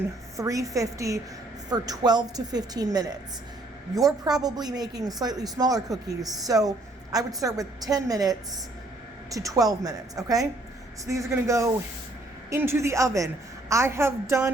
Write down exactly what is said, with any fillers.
three fifty for twelve to fifteen minutes. You're probably making slightly smaller cookies, so I would start with ten minutes to twelve minutes, okay? So these are gonna go into the oven. I have done